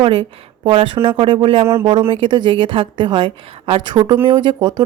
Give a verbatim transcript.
পরে পড়াশোনা করে বলে আমার বড় মেয়েকে তো জেগে থাকতে হয়, আর ছোট মেয়েও যে কত